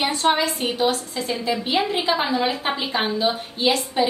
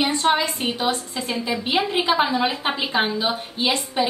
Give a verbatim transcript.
bien suavecitos, se siente bien rica cuando uno le está aplicando y es perfecto.